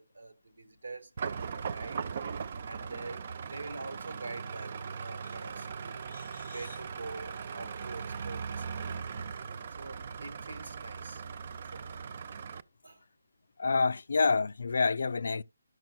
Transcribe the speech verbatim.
uh, the visitors guide, and then they will also guide like where to go, how to explore this place. So it feels nice. So Uh, yeah, yeah, yeah. When I